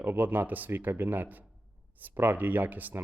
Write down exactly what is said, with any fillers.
обладнати свій кабінет справді якісним